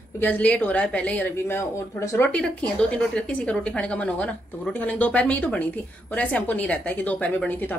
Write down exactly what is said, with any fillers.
क्योंकि आज लेट हो रहा है। पहले ही अभी मैं और थोड़ा सा रोटी रखी है, दो तीन रोटी रखी, इसी का रोटी खाने का मन होगा ना तो रोटी खा लेंगे। दोपहर में ही तो बनी थी और ऐसे हमको नहीं रहता है कि दोपहर में बनी थी तो